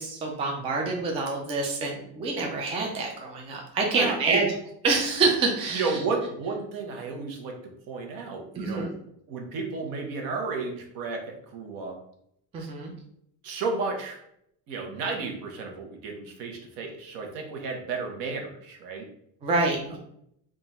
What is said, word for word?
So bombarded with all of this, and we never had that growing up. I can't Yeah, and imagine. you know, one one thing I always like to point out, you know, Mhm. when people maybe in our age bracket grew up Mhm. so much, you know, ninety percent of what we did was face to face, so I think we had better manners, right? Right.